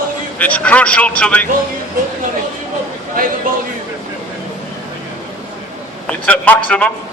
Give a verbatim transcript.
It's crucial to the... It's at maximum.